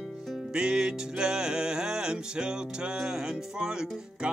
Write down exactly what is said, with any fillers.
Bethlehems Hirtenvolk